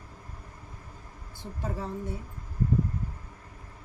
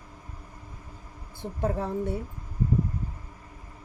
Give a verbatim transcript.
సూపర్గా ఉంది.